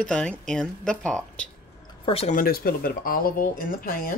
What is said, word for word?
everything in the pot. First thing I'm going to do is put a bit of olive oil in the pan.